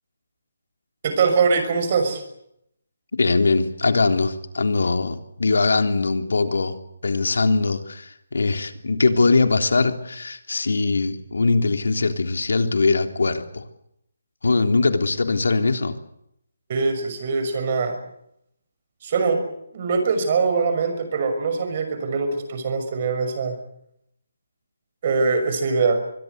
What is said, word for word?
¿Qué tal, Fabri? ¿Cómo estás? Bien, bien, acá ando, ando divagando un poco, pensando eh, en qué podría pasar si una inteligencia artificial tuviera cuerpo. ¿Vos ¿Nunca te pusiste a pensar en eso? Sí, sí, sí, suena, suena, lo he pensado vagamente, pero no sabía que también otras personas tenían esa, eh, esa idea.